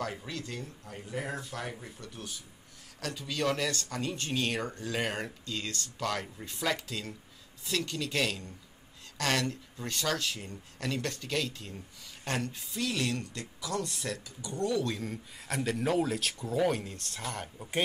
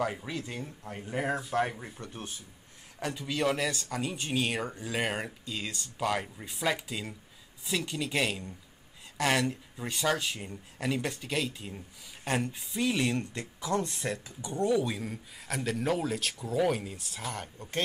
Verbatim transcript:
by reading, I learn by reproducing. And to be honest, an engineer learns is by reflecting, thinking again, and researching and investigating and feeling the concept growing and the knowledge growing inside, okay?